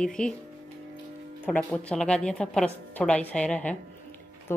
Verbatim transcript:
थी, थोड़ा पोछा लगा दिया था, फर्श थोड़ा ही सही है। तो